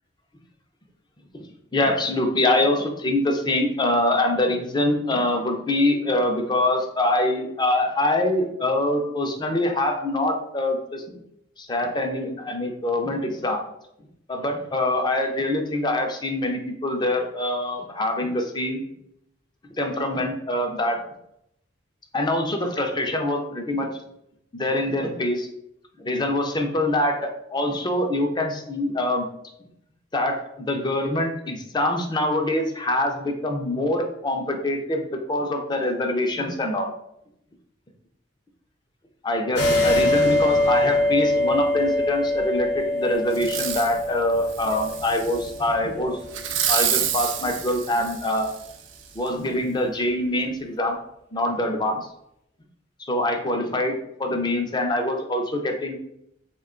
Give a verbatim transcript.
Yeah, absolutely. I also think the same, uh, and the reason uh, would be uh, because I uh, I uh, personally have not uh, just sat any any government exam, uh, but uh, I really think I have seen many people there uh, having the same temperament uh, that, and also the frustration was pretty much there in their face. Reason was simple that also you can see. Um, that the government exams nowadays has become more competitive because of the reservations and all. I guess a reason because I have faced one of the incidents related to the reservation that uh, um, I was I was I just passed my twelfth and uh, was giving the J E E mains exam, not the advanced. So I qualified for the mains and I was also getting